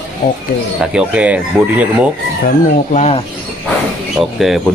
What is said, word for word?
Oke. Kaki oke, bodinya gemuk? Gemuk lah. Oke,